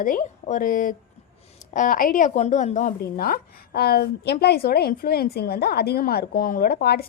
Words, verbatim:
அதை ஒரு ஐடியா கொண்டு வந்தோம் அப்படின்னா எம்ப்ளாயீஸோட இன்ஃப்ளூயன்சிங் வந்து அதிகமாக இருக்கும், அவங்களோட பார்ட்டிஸ்